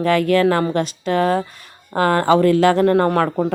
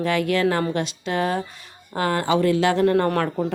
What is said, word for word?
ಹಂಗಾಗಿ ನಮ್ಗೆ ಅಷ್ಟು ಅವ್ರು ಇಲ್ಲಾಗನ ನಾವು ಮಾಡ್ಕೊಂಡ್ರೆ